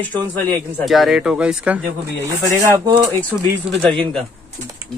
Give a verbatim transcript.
Stones वाली item क्या rate होगा इसका? देखो भैया ये पड़ेगा आपको एक सौ बीस रूपये दर्जन का।